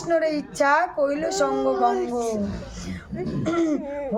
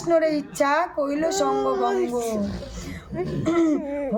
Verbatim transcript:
কৃষ্ণরে ইচ্ছা কইল সঙ্গ ভঙ্গ।